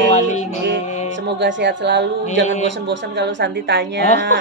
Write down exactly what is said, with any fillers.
Wali nih. Semoga sehat selalu. Nih. Jangan bosan-bosan kalau Santi tanya. Oh.